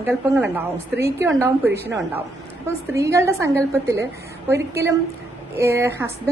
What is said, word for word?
സങ്കല്പങ്ങൾ ഉണ്ടാവും, സ്ത്രീക്കും ഉണ്ടാവും പുരുഷനും ഉണ്ടാവും. അപ്പോൾ സ്ത്രീകളുടെ സങ്കല്പത്തിൽ ഒരിക്കലും ഹസ്ബൻഡ്